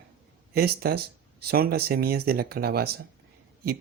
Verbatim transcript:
Estas son las semillas de la calabaza y